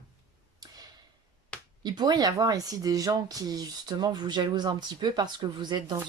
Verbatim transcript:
Il pourrait y avoir ici des gens qui justement vous jalousent un petit peu parce que vous êtes dans